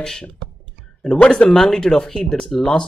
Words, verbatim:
And what is the magnitude of heat that is lost